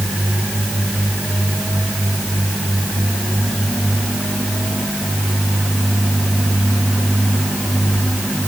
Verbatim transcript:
(no speech)